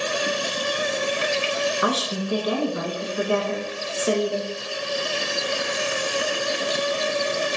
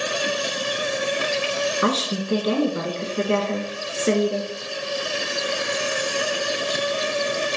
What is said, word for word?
I shouldn't think anybody could forget her, said Edith.